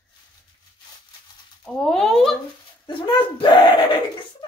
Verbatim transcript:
Oh, this one has bags.